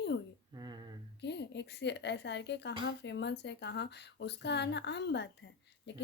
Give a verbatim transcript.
नहीं होगी। ठीक है, एक एस आर के कहाँ फेमस है कहाँ, उसका आना आम बात है, लेकिन